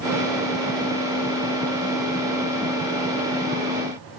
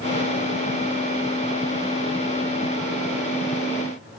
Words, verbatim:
(no speech)